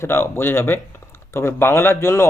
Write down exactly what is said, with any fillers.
সেটা বোঝা যাবে। তবে বাংলার জন্য